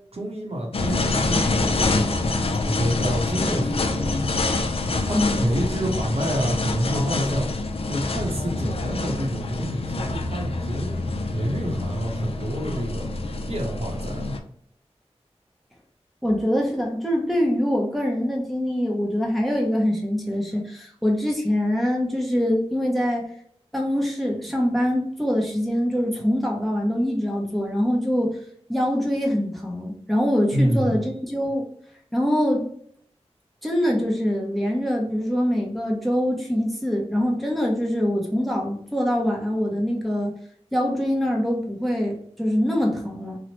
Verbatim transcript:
中医嘛，他们叫经络医学，他们每一支把脉啊，可能是按照就看似简单的这种东西，它它已经也蕴含了很多的这个变化在。我觉得是的，就是对于我个人的经历，我觉得还有一个很神奇的是，我之前就是因为在办公室上班做的时间就是从早到晚都一直要做，然后就腰椎很疼，然后我去做了针灸，然后真的就是连着，比如说每个周去一次，然后真的就是我从早做到晚，我的那个腰椎那儿都不会就是那么疼了。